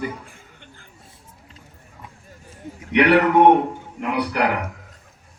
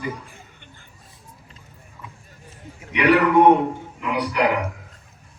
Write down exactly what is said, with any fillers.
ಎಲ್ಲರಿಗೂ ನಮಸ್ಕಾರ.